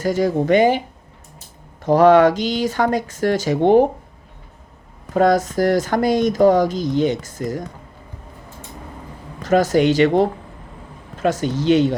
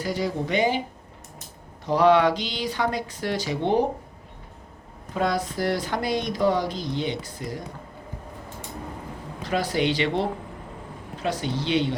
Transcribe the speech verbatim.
세제곱에 더하기 삼 엑스 제곱 플러스 삼 에이 더하기 이 엑스 플러스 a 제곱 플러스 이 에이가